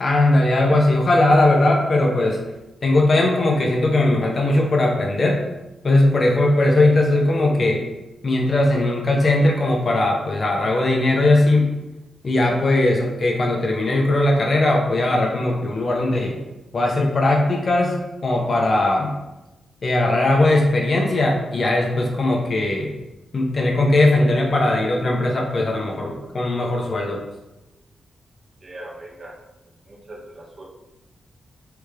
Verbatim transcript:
Ándale, algo así. Ojalá, la verdad, pero pues tengo todavía como que siento que me falta mucho por aprender. Entonces, por eso, por eso ahorita estoy como que mientras en un call center como para pues agarrar algo de dinero y así. Y ya pues eh, cuando termine yo creo la carrera voy a agarrar como que un lugar donde pueda hacer prácticas como para eh, agarrar algo de experiencia y ya después como que tener con qué defenderme para ir a otra empresa pues a lo mejor con un mejor sueldo. Pues.